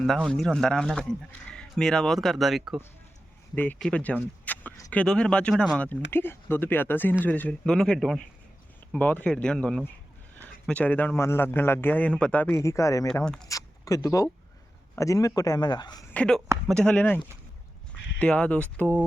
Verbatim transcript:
ਹੁੰਦਾ ਹੁਣ ਨਹੀਂ ਰੋਂਦਾ, ਆਰਾਮ ਨਾਲ ਪੈਂਦਾ। ਮੇਰਾ ਬਹੁਤ ਕਰਦਾ ਵੇਖੋ, ਦੇਖ ਕੇ ਭੱਜਾ ਹੁੰਦਾ। ਖੇਡੋ ਫਿਰ ਬਾਅਦ 'ਚ ਖਿਡਾਵਾਂਗਾ ਤੈਨੂੰ, ਠੀਕ ਹੈ। ਦੁੱਧ ਪਿਆਤਾ ਸੀ ਇਹਨੂੰ ਸਵੇਰੇ ਸਵੇਰੇ। ਦੋਨੋਂ ਖੇਡੋ ਹੁਣ, ਬਹੁਤ ਖੇਡਦੇ ਹੁਣ ਦੋਨੋਂ। ਵਿਚਾਰੇ ਦਾ ਹੁਣ ਮਨ ਲੱਗਣ ਲੱਗ ਗਿਆ, ਇਹਨੂੰ ਪਤਾ ਵੀ ਇਹੀ ਘਰ ਹੈ ਮੇਰਾ। ਹੁਣ ਖੇਡੋ ਬਾਊ, ਅਜੇ ਨਹੀਂ ਮੇਰੇ ਕੋਲ ਟਾਈਮ ਹੈਗਾ। ਖੇਡੋ, ਮੱਝਾਂ ਥੱਲੇ ਨਾ ਆਈ। ਅਤੇ ਆਹ ਦੋਸਤੋ